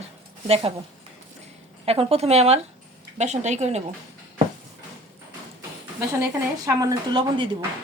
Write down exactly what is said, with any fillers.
দেখাবো। এখন প্রথমে আমার বেসনটা ই করে নেব। বেসনে এখানে সামান্য একটু লবণ দিয়ে দিব।